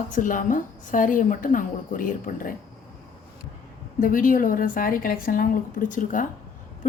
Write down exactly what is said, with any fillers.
Box இல்லாமல் சாரியை மட்டும் நான் உங்களுக்கு கொரியர் பண்ணுறேன். இந்த வீடியோவில் வர சாரீ கலெக்ஷன்லாம் உங்களுக்கு பிடிச்சிருக்கா?